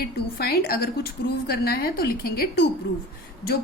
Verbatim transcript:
To find, अगर कुछ prove करना है तो लिखेंगे टू प्रूव। जो